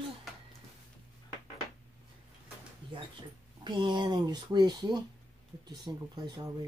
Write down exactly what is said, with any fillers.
You got your pen and your squishy with your single place already.